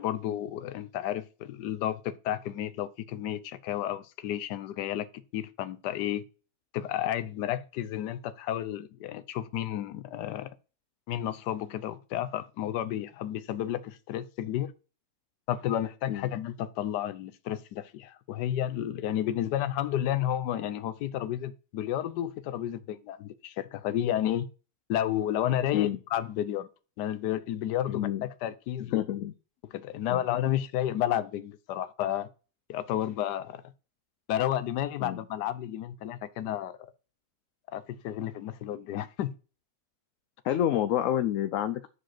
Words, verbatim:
برضو انت عارف الضغط بتاع كمية، لو في كمية شكاوى او اسكليشنز جاية لك كتير، فانت ايه تبقى قاعد مركز ان انت تحاول يعني تشوف مين آه مين نصاب وكده وبتاع، فالموضوع بيحب بيسبب لك ستريس كبير، فبتبقى محتاج حاجة ان انت تطلع الستريس ده فيها. وهي ال- يعني بالنسبة لنا الحمد لله ان هو يعني هو في ترابيزة بلياردو وفي ترابيزة بينج عندي في الشركة، فدي يعني ايه لو لو انا رايق مم. بلعب بلياردو، لان البلي- البلياردو مم. محتاج تركيز وكده، انما لو انا مش رايق بلعب بينج الصراحه، فيعتبر ب- بروق دماغي بعد مم. ما العب لي جيمين ثلاثه كده، افيد شغلي في الناس اللي قدامي. حلو موضوع قوي ان يبقى عندك